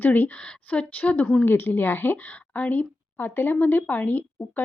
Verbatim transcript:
खिचडी स्वच्छ धुवून घेतलेली आहे आणि पातेल्यामध्ये पाणी उकळ